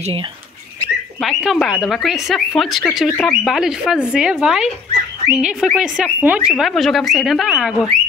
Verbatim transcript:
Vai, cambada, vai conhecer a fonte que eu tive trabalho de fazer, vai. Ninguém foi conhecer a fonte, vai, vou jogar vocês dentro da água.